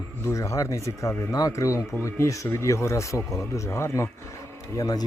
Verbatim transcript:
Дуже гарний, цікавий, на акриловому полотні, що від Ігоря Сокола. Дуже гарно. Я надію,